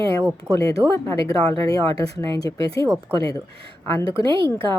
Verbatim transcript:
ఒప్పుకోలేదు, నా దగ్గర ఆల్రెడీ ఆర్డర్స్ ఉన్నాయని చెప్పేసి ఒప్పుకోలేదు. అందుకనే ఇంకా